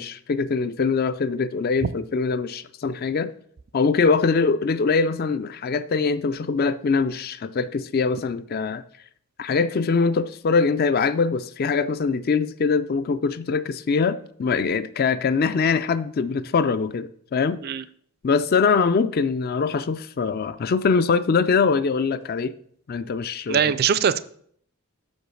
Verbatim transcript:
فكره ان الفيلم ده واخد ريت قليل فالفيلم ده مش احسن حاجه، او ممكن يبقى واخد ريت قليل مثلا حاجات تانية انت مش واخد بالك منها مش هتركز فيها مثلا ك حاجات في الفيلم وانت بتتفرج انت هيبقى عاجبك، بس في حاجات مثلا ديتيلز كده انت ممكن ما تكونش بتركز فيها ك... كان احنا يعني حد بنتفرج وكده فاهم. بس انا ممكن اروح اشوف اشوف فيلم سايكو ده كده واجي اقول لك عليه. انت مش لا انت شفت